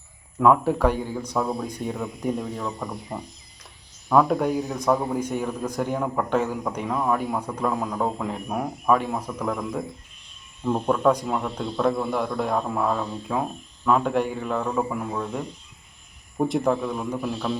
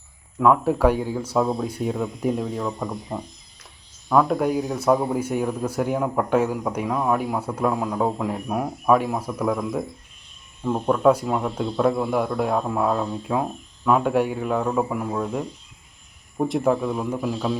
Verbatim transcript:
நாட்டு காய்கறிகள் சாகுபடி செய்கிறத பற்றி இந்த வீடியோவில் பார்க்க போகிறோம். நாட்டு காய்கறிகள் சாகுபடி செய்கிறதுக்கு சரியான பட்டம் எதுன்னு பார்த்திங்கன்னா ஆடி மாதத்தில் நம்ம நடவு பண்ணிடணும். ஆடி மாதத்துலேருந்து நம்ம புரட்டாசி மாதத்துக்கு பிறகு வந்து அறுவடை ஆரம்ப ஆரம்பிக்கும். நாட்டு காய்கறிகள் அறுவடை பண்ணும்பொழுது பூச்சி தாக்குதல் வந்து கொஞ்சம் கம்மி